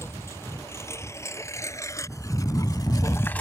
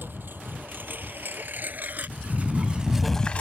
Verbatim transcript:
(no speech)